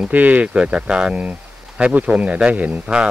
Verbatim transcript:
ที่เกิดจากการให้ผู้ชมเนี่ยได้เห็นภาพ